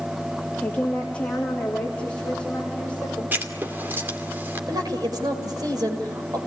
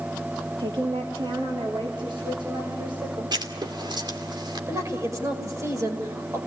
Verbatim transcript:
Taking that can on their way to Switzerland. Lucky it's not the season of